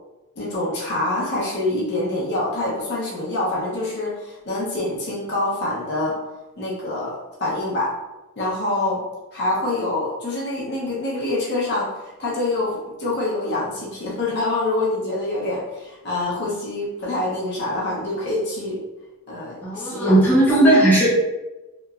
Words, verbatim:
那种茶才是一点点药，它也不算什么药，反正就是能减轻高反的那个反应吧。然后还会有，就是那那个那个列车上，它就有就会有氧气瓶，然后如果你觉得有点呃呼吸不太那个啥的话，你就可以去呃吸哦，氧。他们装备还是